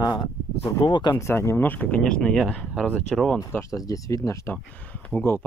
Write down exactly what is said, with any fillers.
А с другого конца немножко, конечно, я разочарован, потому что здесь видно, что угол